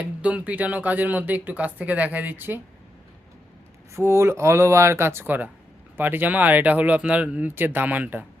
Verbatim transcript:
একদম পিটানো কাজের মধ্যে একটু কাছ থেকে দেখাই দিচ্ছি, ফুল অল ওভার কাজ করা পাটি জামা। আর এটা হলো আপনার নিচের দামানটা।